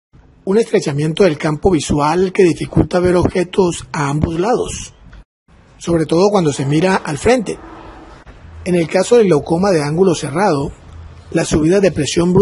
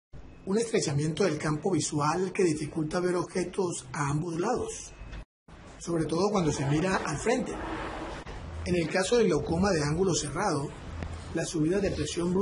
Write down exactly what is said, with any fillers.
Un estrechamiento del campo visual que dificulta ver objetos a ambos lados, sobre todo cuando se mira al frente. En el caso del glaucoma de ángulo cerrado, la subida de presión brutal